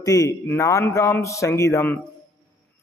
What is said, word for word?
நான்காம் சங்கீதம்